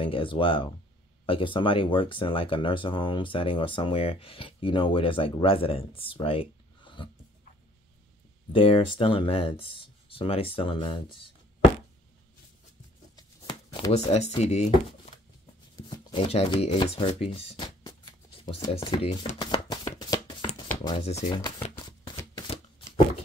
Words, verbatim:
as well. Like if somebody works in like a nursing home setting or somewhere, you know, where there's like residents, right? They're still in meds. Somebody's still in meds. What's S T D? H I V, AIDS, herpes. What's S T D? Why is this here?